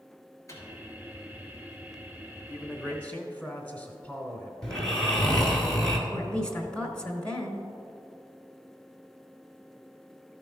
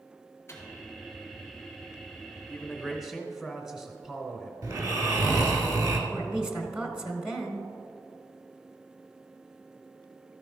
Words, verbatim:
Even the great Saint Francis followed him. Or at least I thought so then.